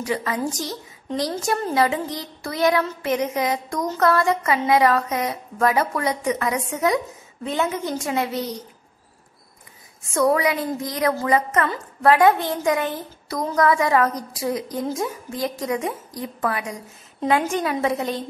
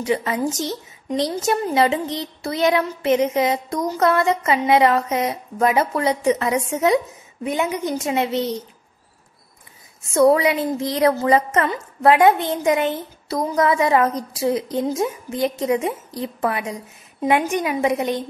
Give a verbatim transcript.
என்று அஞ்சி நெஞ்சம் நடுங்கி துயரம் பெருக தூங்காத கண்ணராக வடபுலத்து அரசுகள் விளங்குகின்றனவே. சோழனின் வீர முழக்கம் வடவேந்தரை தூங்காதராகிற்று என்று வியக்கிறது இப்பாடல். நன்றி நண்பர்களே.